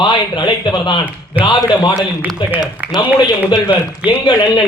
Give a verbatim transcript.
என்று அழைத்தவர் தான் திராவிட மாடலின் வித்தகர் நம்முடைய முதல்வர் எங்கள் அண்ணன்